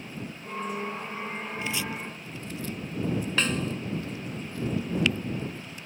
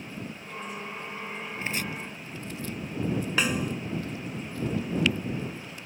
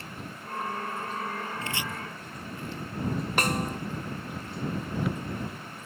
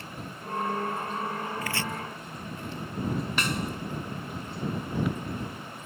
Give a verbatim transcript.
(no speech)